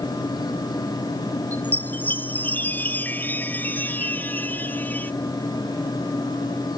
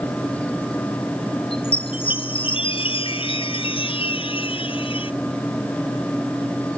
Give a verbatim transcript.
(no speech)